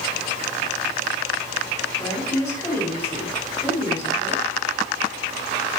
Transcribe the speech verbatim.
Right? And it's pretty easy. We'll use it.